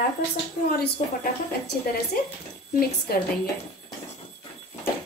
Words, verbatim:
कर सकते हैं और इसको फटाफट अच्छी तरह से मिक्स कर देंगे।